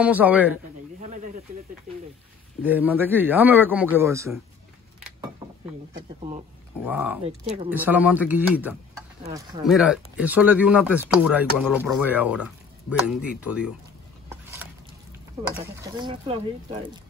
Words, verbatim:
Vamos a ver. Déjame derretir este chile. ¿De mantequilla? Déjame ver cómo quedó ese. Sí, como... Wow. Leche, como... Esa es la mantequillita. Ajá. Mira, eso le dio una textura ahí cuando lo probé ahora. Bendito Dios. Flojito ahí.